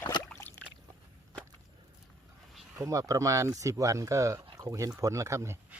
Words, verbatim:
ผมว่าประมาณสิบวันก็คงเห็นผลแล้วครับนี่